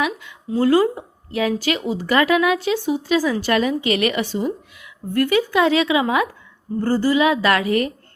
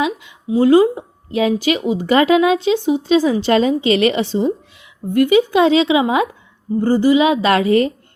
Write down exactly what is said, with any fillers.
मुलुंड यांचे उद्घाटनाचे सूत्रसंचालन केले असून विविध कार्यक्रमात मृदुला दाढे,